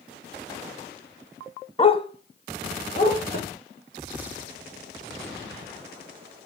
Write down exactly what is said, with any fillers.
(no speech)